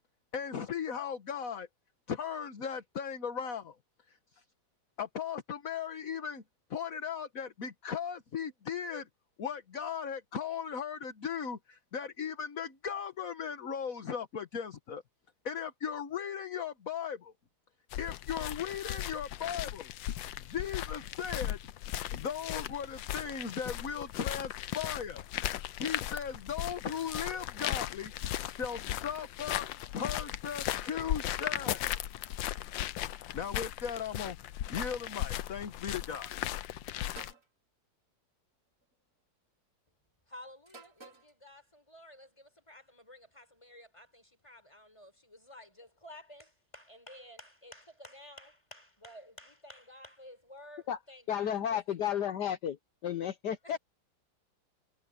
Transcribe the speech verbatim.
and see how God turns that thing around. Apostle Mary even pointed out that because he did what God had called her to do, that even the government rose up against her. And if you're reading your Bible, if you're reading your Bible, Jesus said those were the things that will transpire. He says those who live godly shall suffer persecution. Now with that, I'm going to yield the mic. Thanks be to God. Hallelujah. Let's give God some glory. Let's give us a prayer. I'm going to bring Apostle Mary up. I think she probably, I don't know if she was like just clapping and then it took her down. But we thank God for his word. Thank got God a little happy, got a little happy. Amen.